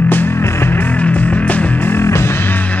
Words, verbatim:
(no speech)